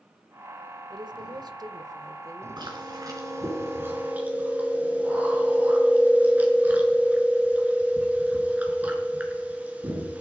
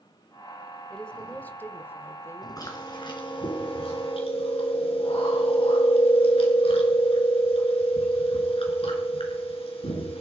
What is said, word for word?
It is the most dignified thing in life.